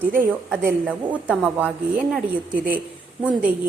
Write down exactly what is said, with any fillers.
ಇದೆಯೋ ಅದೆಲ್ಲವೂ ಉತ್ತಮವಾಗಿಯೇ ನಡೆಯುತ್ತಿದೆ. ಮುಂದೆ